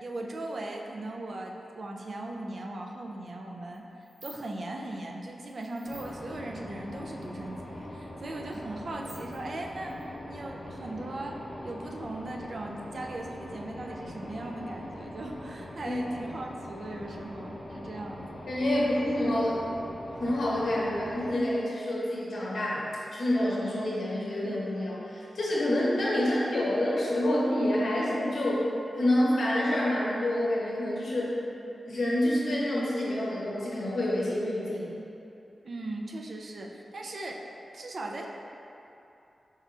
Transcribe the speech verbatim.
我周围可能我往前五年，往后五年，我们都很严很严，就基本上周围所有认识的人都是独生子女，所以我就很好奇说，哎，那你有很多有不同的这种家里有兄弟姐妹到底是什么样的感觉？就还挺好奇的，有时候是这样。感觉也不是什么很好的感觉，可能感觉就是说自己长大是那种什么兄弟姐妹觉得更重要，就是可能当你真的有了的时候，也还是就。可能烦的事儿蛮多，我感觉可能就是人就是对这种自己没有的东西可能会有一些滤镜。嗯，确实是，但是至少在